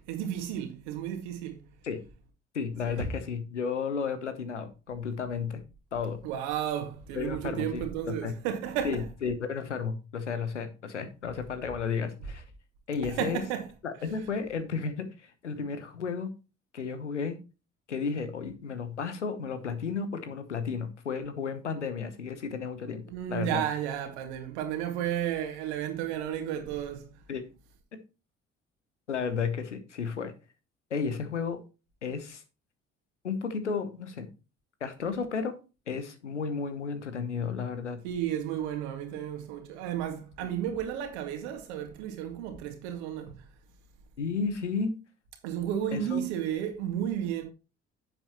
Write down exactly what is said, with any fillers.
Es difícil, es muy difícil. Sí, sí, la verdad es Sí. que sí. Yo lo he platinado completamente, todo. Wow, Estoy tienes mucho enfermo, tiempo sí, lo entonces. sé. Sí, sí, estoy enfermo, lo sé, lo sé, lo sé. No hace falta que me lo digas. Ey, ese es, la- ese fue el primer, el primer juego que yo jugué que dije, oye, me lo paso, me lo platino porque me lo platino. Fue, lo jugué en pandemia, así que sí tenía mucho tiempo, la Mm, verdad. ya, ya, pandemia. Pandemia fue el evento canónico de todos. Sí, la verdad es que sí, sí fue. Ey, ese juego es un poquito, no sé, castroso, pero es muy, muy, muy entretenido, la verdad. Sí, es muy bueno, a mí también me gusta mucho. Además, a mí me vuela la cabeza saber que lo hicieron como tres personas. Y sí, Es un juego indie y eso, se ve muy bien.